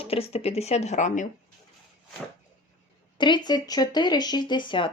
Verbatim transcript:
триста п'ятдесят грамів. тридцять чотири шістдесят.